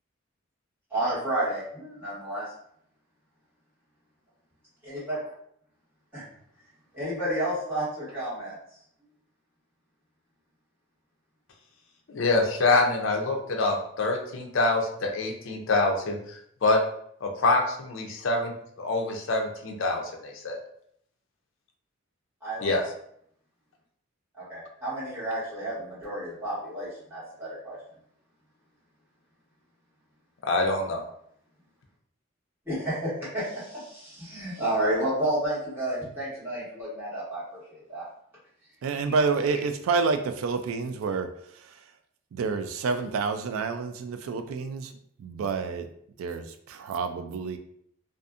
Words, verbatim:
on a Friday, nonetheless. Anybody, anybody else thoughts or comments? Yeah, Shannon, I looked it up, thirteen thousand to eighteen thousand, but approximately seven, over seventeen thousand, they said. I yes. Okay. How many are actually have the majority of the population? That's the better question. I don't know. All right. Well, Paul, thank you. Thanks a million for looking that up. I appreciate that. And, and by the way, it's probably like the Philippines, where there's seven thousand islands in the Philippines, but there's probably